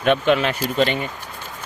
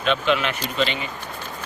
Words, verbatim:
रब करना शुरू करेंगे।